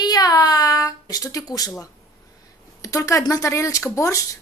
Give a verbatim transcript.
Я! Что ты кушала? Только одна тарелочка борщ?